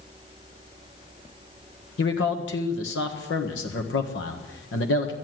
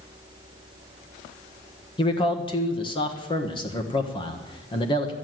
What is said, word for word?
He recalled, too, the soft firmness of her profile and the delicate